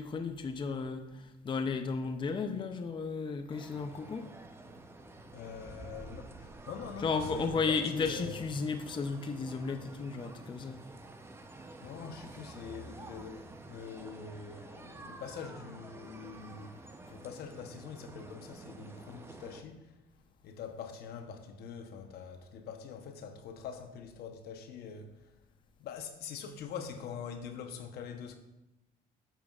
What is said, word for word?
chroniques, tu veux dire euh, dans, les, dans le monde des rêves, là, genre euh, quand ils étaient dans le cocon euh, non. Non, non, genre on, on voyait Itachi cuisiner pour Sasuke des omelettes et tout, genre un truc comme ça. Non, je sais plus, c'est le, le, le passage du le passage de la saison, il s'appelle comme ça, c'est les chroniques d'Itachi. Et t'as partie un, partie deux, enfin t'as toutes les parties, en fait ça te retrace un peu l'histoire d'Itachi. Euh... Bah, c'est sûr que tu vois, c'est quand il développe son kaléidoscope.